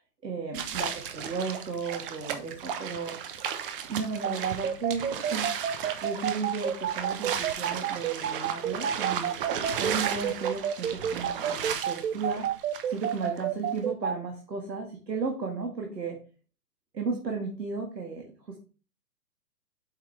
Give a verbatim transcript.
eh, datos curiosos o eso, pero no, la verdad es que sí, es muy de que son las decisiones de leerlo, y es muy perspectiva, siento que me alcanza el tiempo para más cosas, y qué loco, ¿no? Porque hemos permitido que,